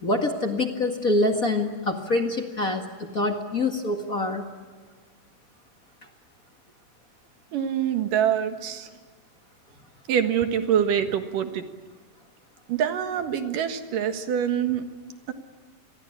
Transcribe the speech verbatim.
What is the biggest lesson a friendship has taught you so far? Mm, that's a beautiful way to put it. The biggest lesson